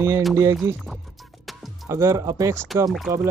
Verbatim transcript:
India की। अगर apex का मुकाबला